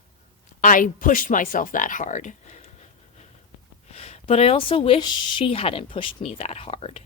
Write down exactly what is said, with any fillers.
I pushed myself that hard. But I also wish she hadn't pushed me that hard.